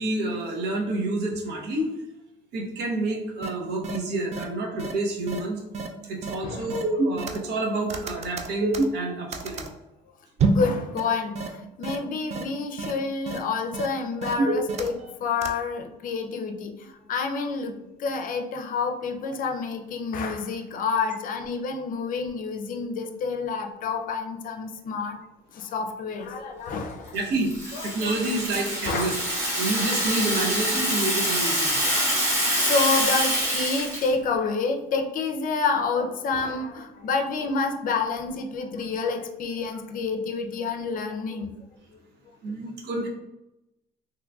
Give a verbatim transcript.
we uh, learn to use it smartly, it can make uh, work easier and not replace humans. It's also uh, it's all about adapting and upskilling. Good point. Maybe we should also embrace tech for creativity. I mean, look at how people are making music, arts, and even moving using just a laptop and some smart softwares. Exactly, technology is like canvas. You just need imagination to make it easy. So the key takeaway, tech is uh, awesome, but we must balance it with real experience, creativity, and learning. Mm, Good